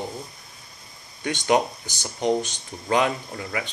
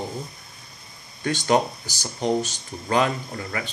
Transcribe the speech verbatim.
This dog is supposed to run on the right